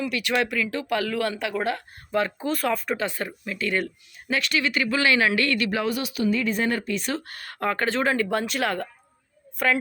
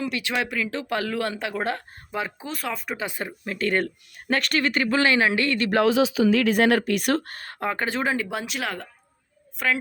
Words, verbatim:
పిచ్చివాయి print, పళ్ళు అంతా కూడా work, soft tussar material. Next ఇవి త్రిబుల్ నైన్ అండి. ఇది బ్లౌజ్ వస్తుంది, డిజైనర్ పీసు. అక్కడ చూడండి బంచ్ లాగా ఫ్రంట్